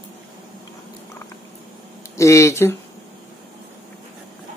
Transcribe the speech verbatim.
age